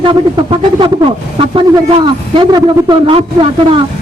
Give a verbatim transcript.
కాబట్టి పక్కకు తప్పుకో. తప్పనిసరిగా కేంద్ర ప్రభుత్వం రాష్ట్ర అక్కడ